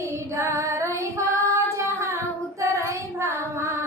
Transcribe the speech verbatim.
डारै हो जहाँ उतरै भामा